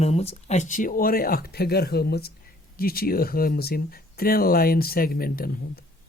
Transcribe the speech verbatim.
हमें अच्छी और अख फिगर हमें यह हमें त्रेन लाइन सेगमेंटन हुंद